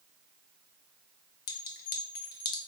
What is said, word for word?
(no speech)